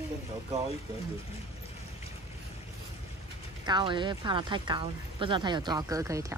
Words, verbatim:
镜头高一点点。高，因为怕它太高了，不知道它有多少歌可以调。